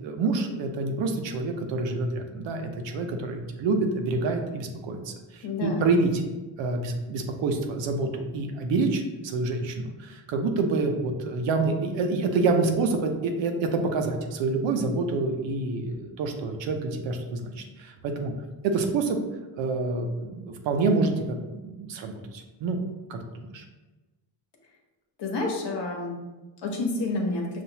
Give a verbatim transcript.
Муж — это не просто человек, который живет рядом, да, это человек, который тебя любит, оберегает и беспокоится. Да. И проявить э, беспокойство, заботу и оберечь свою женщину, как будто бы вот явный, это явный способ это показать свою любовь, заботу и то, что человек для тебя что-то значит. Поэтому этот способ э, вполне может тебя сработать. Ну, как ты думаешь? Ты знаешь, очень сильно мне откликается